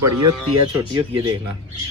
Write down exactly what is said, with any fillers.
बड़ी होती है छोटी होती है देखना।